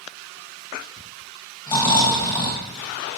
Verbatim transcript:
(no speech)